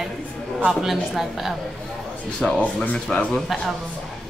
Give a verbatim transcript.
Off limits like forever. You said off limits forever? Forever.